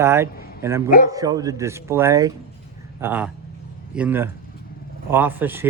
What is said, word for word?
and I'm going to show the display uh, in the office here.